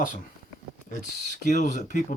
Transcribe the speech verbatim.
Awesome. It's skills that people